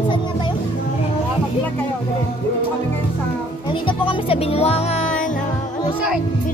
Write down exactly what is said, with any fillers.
Saan na ba yun? Uh, Mag-vlog kayo. Dito po kami ngayon sa... Nandito po kami sa Binwangan. Uh, ano,